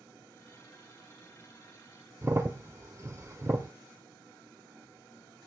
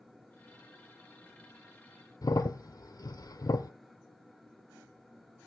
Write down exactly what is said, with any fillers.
(no speech)